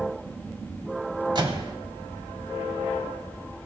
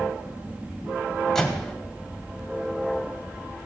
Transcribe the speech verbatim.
(no speech)